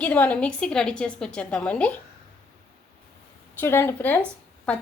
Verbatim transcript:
ఇది మనం మిక్సీకి రెడీ చేసుకొచ్చేద్దామండి. చూడండి ఫ్రెండ్స్,